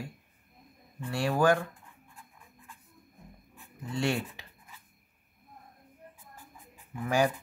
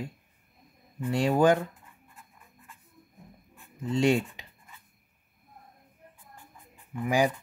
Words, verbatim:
never late math